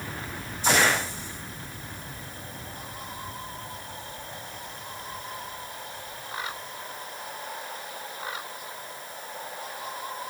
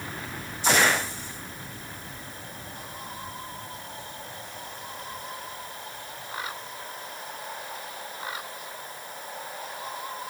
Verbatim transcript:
(no speech)